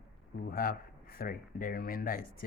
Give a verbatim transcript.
we have three. The remainder is still